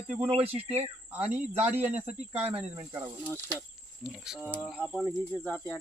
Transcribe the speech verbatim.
ते गुणवैशिष्ट्ये आणि जाडी येण्यासाठी काय मॅनेजमेंट करावं? नमस्कार. आपण ही जी जात या